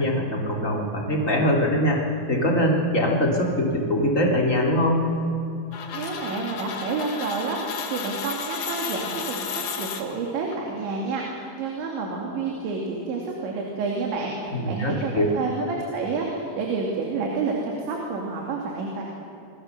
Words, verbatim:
gia hoạt động cộng đồng và thấy khỏe hơn rồi đó nha, thì có nên giảm tần suất dùng dịch vụ y tế tại nhà, đúng không? Nếu mà em mà đã khỏe lên rồi á, thì bạn cân nhắc á, giảm tần suất dịch vụ y tế tại nhà nha. Nhưng á, mà vẫn duy trì kiểm tra sức khỏe định kỳ nha bạn. Ừm, Bạn rất hãy là trao đổi hiểu. thêm với bác sĩ á, để điều chỉnh lại cái lịch chăm sóc phù hợp với bạn.